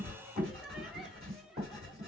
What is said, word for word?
(no speech)